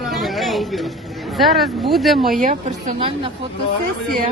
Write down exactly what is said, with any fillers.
Зараз буде моя персональна фотосесія.